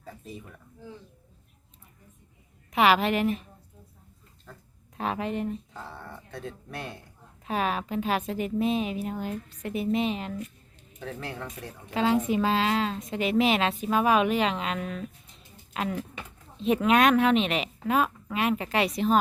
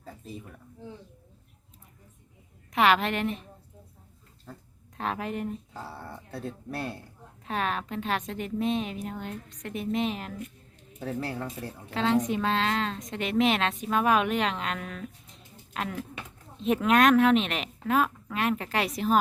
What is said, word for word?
แต่ปีคนละถ่าไพ่ได้นี่ถ่าไพ่ได้นี่ถ่าเสด็จแม่ถ่าเพิ่นถ่าเสด็จแม่พี่น้องเอ้ยเสด็จแม่อันเสด็จแม่กำลังเสด็จออกกำลังสีมาเสด็จแม่น่ะสีมาเว้าเรื่องอันอันเหตุงานเท่านี้แหละเนาะงานกับไก่สิฮอ